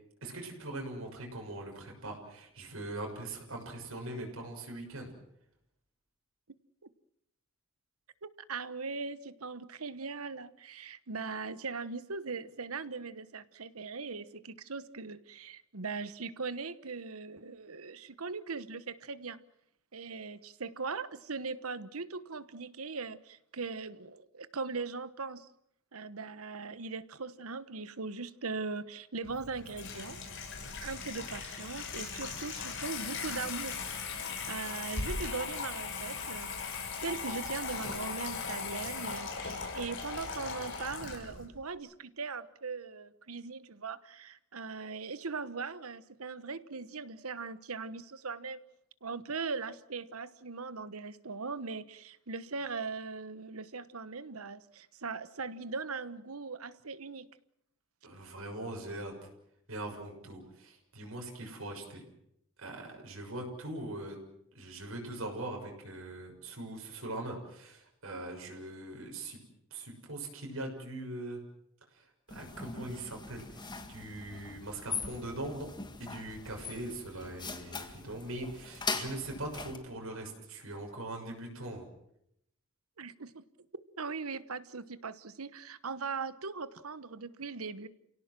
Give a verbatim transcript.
Est-ce que tu pourrais me montrer comment on le prépare? Je veux impress- impressionner mes parents ce week-end. Ah ouais, tu tombes très bien là. Bah, tiramisu, c'est, c'est l'un de mes desserts préférés et c'est quelque chose que bah, je suis connue que je suis connue que je le fais très bien. Et tu sais quoi? Ce n'est pas du tout compliqué euh, que comme les gens pensent. Euh, bah, il est trop simple, il faut juste euh, les bons ingrédients, un peu de patience et surtout, surtout beaucoup d'amour. Euh, je vais te donner ma recette, euh, celle que je tiens de ma grand-mère italienne. euh, Et pendant qu'on en parle, euh, on pourra discuter un peu euh, cuisine, tu vois. Euh, et tu vas voir, euh, c'est un vrai plaisir de faire un tiramisu soi-même. On peut l'acheter facilement dans des restaurants, mais le faire, euh, le faire toi-même, bah, ça, ça lui donne un goût assez unique. Euh, Vraiment, j'ai hâte. Mais avant tout, dis-moi ce qu'il faut acheter. Euh, je vois tout, euh, je je veux tout avoir avec euh, sous, sous la main. Euh, je su- suppose qu'il y a du, euh, ah, comment il s'appelle? Du mascarpone dedans, non? Et du café, cela est évident. Mais je ne sais pas trop pour le reste. Tu es encore un débutant. Ah oui, oui, pas de souci, pas de souci. On va tout reprendre depuis le début.